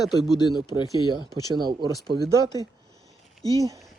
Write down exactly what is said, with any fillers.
Це той будинок, про який я починав розповідати. І